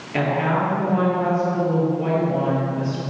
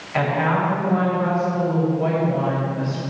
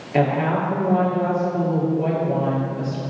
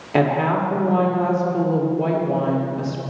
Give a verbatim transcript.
Add half of the wine glass filled with white wine, a